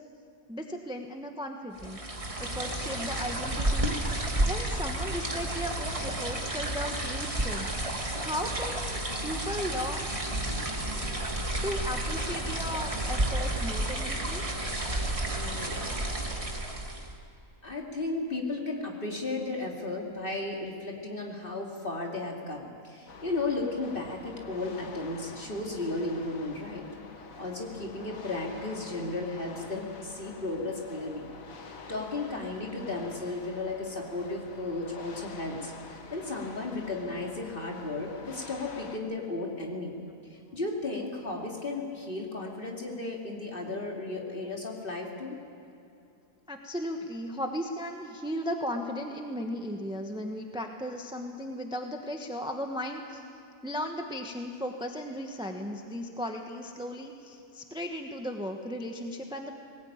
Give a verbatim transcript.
discipline, and a confidence. Efforts shape the identity. When someone respects their own efforts, self-doubt loses. How can people learn to appreciate their efforts more than anything? I think people can appreciate their effort by reflecting on how far they have come. You know, looking back at old attempts shows real improvement, right? Also, keeping a practice journal helps them see progress clearly. Talking kindly to themselves, you know, like a supportive coach, also helps. When someone recognizes hard work, they stop becoming their own enemy. Do you think hobbies can heal confidence in the in the other rea- areas of life too? Absolutely. Hobbies can heal the confidence in many areas. When we practice something without the pressure, our mind learn the patience, focus, and resilience. These qualities slowly spread into the work, relationship, and the